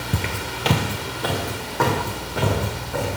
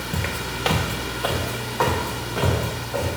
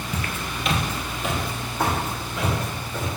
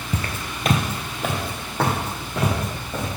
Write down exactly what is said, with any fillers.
(no speech)